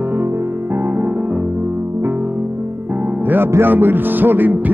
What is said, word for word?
e abbiamo il sole in piedi.